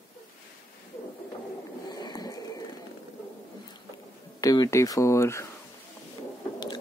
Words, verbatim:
activity four